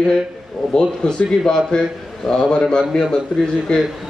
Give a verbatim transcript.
है बहुत खुशी की बात है हमारे माननीय मंत्री जी के